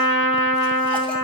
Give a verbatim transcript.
(no speech)